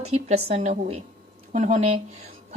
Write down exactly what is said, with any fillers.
ही प्रसन्न हुए। उन्होंने